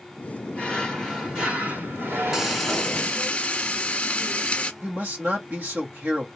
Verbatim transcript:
You must not be so careless.